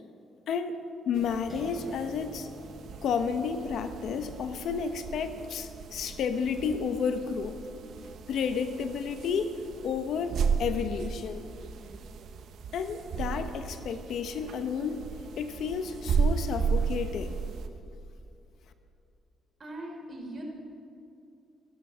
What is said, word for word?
And marriage, as it's commonly practiced, often expects stability over growth, predictability over evolution. And that expectation alone, it feels so suffocating. And you